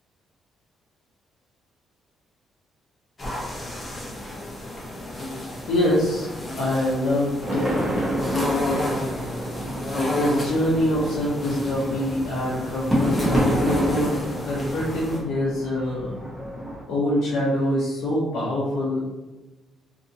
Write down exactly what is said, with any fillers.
Yes, I love the journey of self-discovery and confronting confronting his uh, own shadow is so powerful.